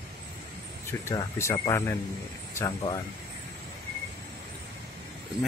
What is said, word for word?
sudah bisa panen jangkauan.